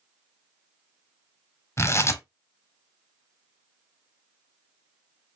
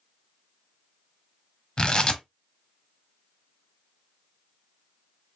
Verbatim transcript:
(no speech)